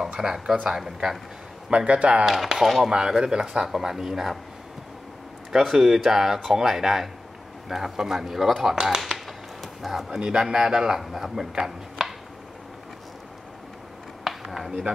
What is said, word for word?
สองขนาดก็สายเหมือนกันมันก็จะคล้องออกมาแล้วก็จะเป็นลักษณะประมาณนี้นะครับก็คือจะคล้องไหล่ได้นะครับประมาณนี้แล้วก็ถอดได้นะครับอันนี้ด้านหน้าด้านหลังนะครับเหมือนกันอันนี้ด้าน